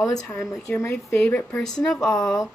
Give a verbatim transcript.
all the time, like, you're my favorite person of all.